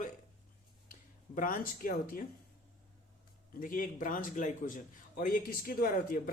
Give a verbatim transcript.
branch क्या होती है, देखिए एक ब्रांच ग्लाइकोजन, और ये किसके द्वारा होती है,